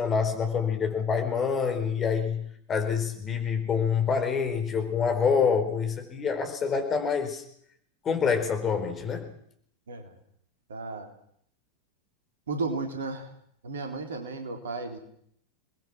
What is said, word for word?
nasce na família com pai e mãe, e aí às vezes vive com um parente ou com uma avó, com isso aqui, a sociedade está mais complexa atualmente, né? É, tá. Mudou muito, né? A minha mãe também, meu pai,